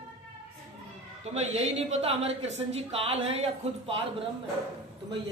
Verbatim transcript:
तुम्हें यही नहीं पता हमारे कृष्ण जी काल हैं या खुद पार ब्रह्म है? तुम्हें